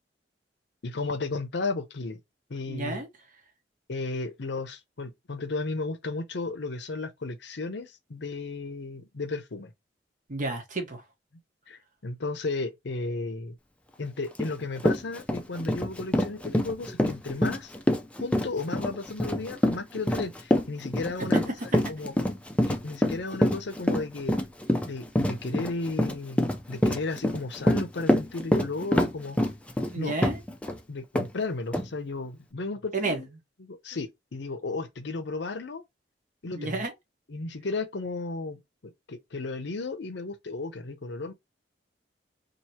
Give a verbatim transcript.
Y como te contaba, porque y, ¿Ya? eh, los, pon- ponte tú, a mí me gusta mucho lo que son las colecciones de, de perfume. Ya, tipo. Entonces, eh, entre, en lo que me pasa eh, cuando yo colecciono este tipo de cosas, que entre más junto o más va pasando la unidad, más quiero tener. Y ni siquiera una cosa como, ni siquiera una cosa como de que, de, de querer, eh, de querer así como usarlos para sentir el olor, como, no, ¿Ya? de comprármelos. O sea, yo veo un perfume, Tener. digo, sí, y digo, oh, este quiero probarlo, y lo tengo. ¿Ya? Y ni siquiera es como que, que lo he olido y me guste, oh, qué rico el olor.